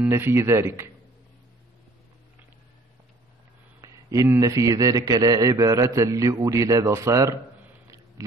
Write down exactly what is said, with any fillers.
إن في ذلك إن في ذلك لعبرة لأولي الأبصار